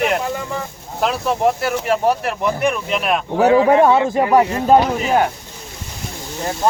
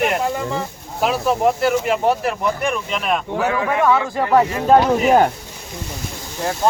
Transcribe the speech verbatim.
ત્રણસો બોતેર રૂપિયા બોતેર બોતેર રૂપિયા ને સારું છે ભાઈ